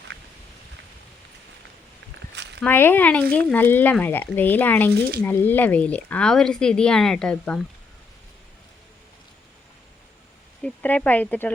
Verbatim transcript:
മഴയാണെങ്കിൽ നല്ല മഴ, വെയിലാണെങ്കിൽ നല്ല വെയിൽ, ആ ഒരു സ്ഥിതിയാണ് കേട്ടോ ഇപ്പം. ഇത്രേ പഴുത്തിട്ടുള്ള